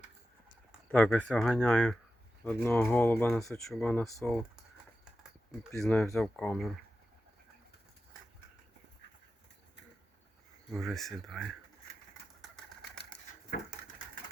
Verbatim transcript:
Так, ось оганяю одного голуба на сочуба на сол. Пізно я взяв камеру. Уже сідає.